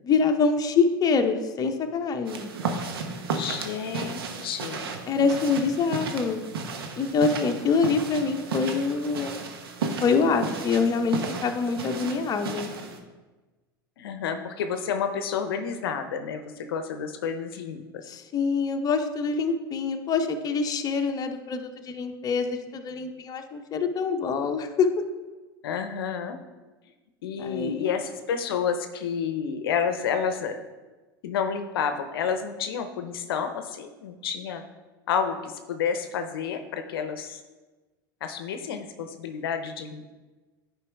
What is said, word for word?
Virava um chiqueiro, sem sacanagem. Gente. Era, assim, bizarro. Então, assim, aquilo ali pra mim foi o foi o ápice, eu realmente ficava muito agoniada. Aham, porque você é uma pessoa organizada, né, você gosta das coisas limpas. Sim, eu gosto tudo limpinho. Poxa, aquele cheiro, né, do produto de limpeza, de tudo limpinho, eu acho um cheiro tão bom. Aham. E e Aí essas pessoas que elas elas que não limpavam, elas não tinham punição, assim? Não tinha algo que se pudesse fazer para que elas assumissem a responsabilidade de